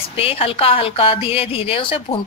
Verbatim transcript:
पे हल्का हल्का धीरे धीरे उसे भून